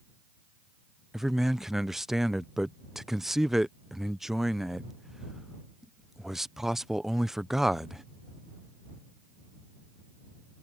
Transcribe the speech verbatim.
Every man can understand it, but to conceive it and enjoin it was possible only for God.